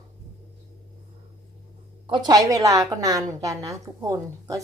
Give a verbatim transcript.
ก็ใช้เวลาก็นานเหมือนกันนะทุกคนก็